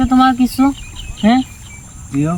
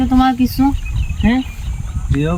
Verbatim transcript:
তোমার কিছু হ্যাঁ দিও